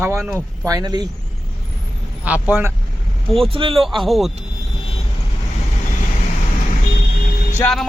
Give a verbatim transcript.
भावानो, finally आपण पोहोचलेलो आहोत चार